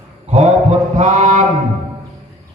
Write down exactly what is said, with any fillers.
ขอผลทาน